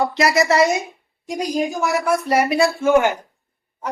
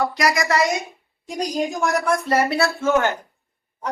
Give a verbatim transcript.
अब क्या कहता है कि भाई ये जो हमारे पास लैमिनर फ्लो है,